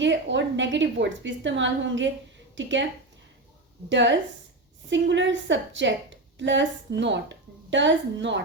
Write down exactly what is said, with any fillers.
और negative words भी इस्तेमाल होंगे, ठीक है। Does singular subject plus not, does not,